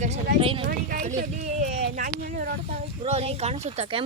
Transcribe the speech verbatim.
train road ಕಾಣಿಸುತ್ತಾ